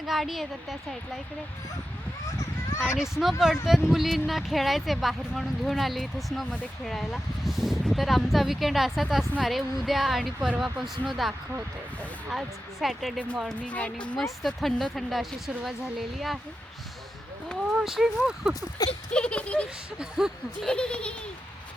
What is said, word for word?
गाडी येतात त्या साईडला इकडे. आणि स्नो पडतोय, मुलींना खेळायचे बाहेर म्हणून घेऊन आली इथे स्नोमध्ये खेळायला. तर आमचा विकेंड असाच असणार आहे. उद्या आणि परवा पण स्नो दाखवते. तर आज सॅटर्डे मॉर्निंग आणि मस्त थंड थंड अशी सुरुवात झालेली आहे. ओ श्रीमू